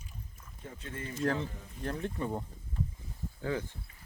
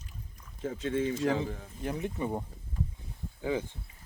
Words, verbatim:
Kepçe değilmiş Yem, abi ya. Yemlik mi bu? Evet.